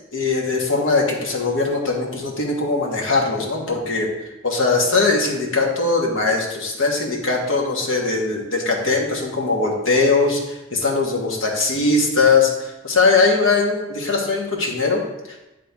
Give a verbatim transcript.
eh, de forma de que pues, el gobierno también pues, no tiene cómo manejarlos, ¿no? Porque, o sea, está el sindicato de maestros, está el sindicato, no sé, de, de, del CATEM, que son como volteos, están los de los taxistas, o sea, hay, hay, dijeras, hay un cochinero